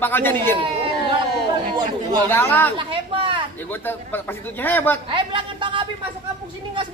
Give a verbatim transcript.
bakal jadiin. Waduh, gua galak. Hebat. Ya gua pasti tujuh hebat. Ayo bilangin Bang Abi masuk kampung sini enggak